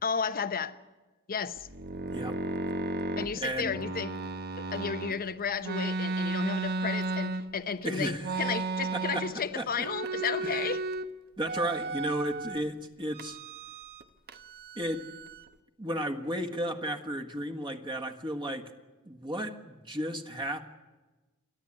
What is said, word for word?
Oh, I've had that. Yes. Yep. And you sit and, there and you think you're, you're going to graduate and, and you don't have enough credits and, and, and can they can I just can I just take the final? Is that okay? That's right. You know, it's it's it's it when I wake up after a dream like that, I feel like what just happened?